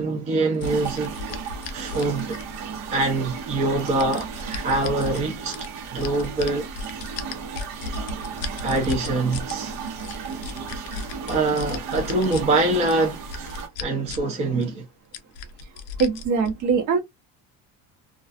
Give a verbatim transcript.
Indian music, food, and yoga have reached global auditions uh, uh, through mobile apps and social media. Exactly. And